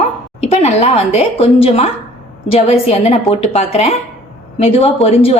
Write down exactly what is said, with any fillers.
இப்போ நல்லா வந்து கொஞ்சமாக ஜவ்வரிசி வந்து நான் போட்டு பார்க்குறேன். மெதுவாக பொரிஞ்சு